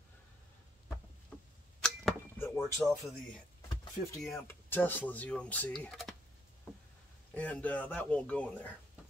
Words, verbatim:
that works off of the fifty amp Tesla U M C, and uh, that won't go in there.